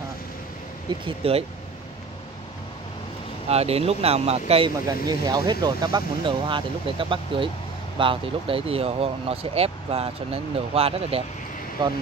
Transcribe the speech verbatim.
ít khi tưới. À, đến lúc nào mà cây mà gần như héo hết rồi, các bác muốn nở hoa thì lúc đấy các bác tưới vào, thì lúc đấy thì nó sẽ ép và cho nên nở hoa rất là đẹp. Còn